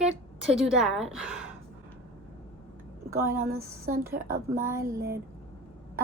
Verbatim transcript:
get to do that, going on the center of my lid.